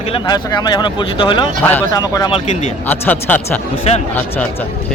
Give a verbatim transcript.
ভাইয়ের সঙ্গে আমার এখনো পরিচিত হলো, ভাই বসে আমার কটা মাল কিন দিয়ে। আচ্ছা আচ্ছা আচ্ছা বুঝছেন, আচ্ছা আচ্ছা।